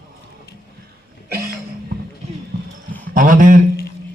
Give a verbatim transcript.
আমাদের